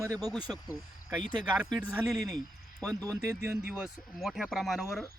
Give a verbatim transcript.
मध्ये बघू शकतो का इथे गारपीट झालेली नाही, पण दोन ते तीन दिवस मोठ्या प्रमाणावर